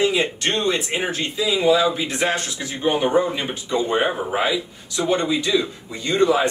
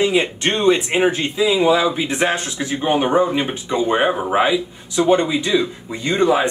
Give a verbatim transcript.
it do its energy thing, well, that would be disastrous because you go on the road and you would just go wherever, right? So what do we do? We utilize